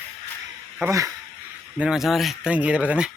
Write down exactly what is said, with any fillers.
അപ്പോൾ ഇതിന് മച്ചന്മാരെ ഇത്രയും കീരപ്പോൾ തന്നെ